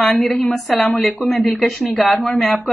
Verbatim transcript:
अस्सलामुअलैकुम, मैं दिलकश निगार हूँ और मैं आपका